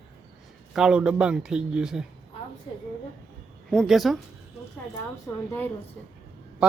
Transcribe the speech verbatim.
કાળું ડબાંગ થઈ ગયું છે. આવશે જોજો. હું કહેશો? વરસાદ આવશે, અંધારો છે.